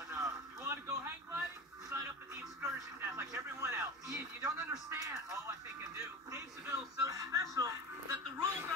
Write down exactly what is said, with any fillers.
You want to go hang gliding? Sign up at the excursion desk like everyone else. Ian, you don't understand. Oh, I think I do. Dave Seville's so special that the rules are...